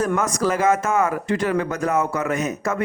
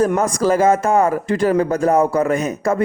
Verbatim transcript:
Mask लगातार Twitter में बदलाव कर रहे हैं। कभी